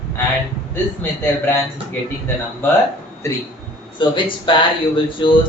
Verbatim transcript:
and this method branch is getting the number three. So which pair you will choose?